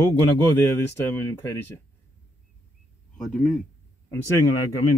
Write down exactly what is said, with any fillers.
Who's gonna go there this time in Kairisha? What do you mean? I'm saying like, I mean,